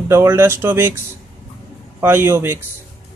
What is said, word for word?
double dash of x, pi of x.